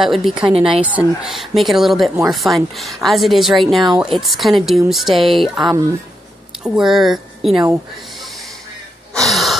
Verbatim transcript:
That would be kind of nice and make it a little bit more fun. As it is right now, it's kind of doomsday. Um, we're, you know,